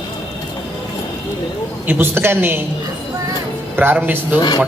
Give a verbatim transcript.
ఈ పుస్తకాన్ని ప్రారంభిస్తూ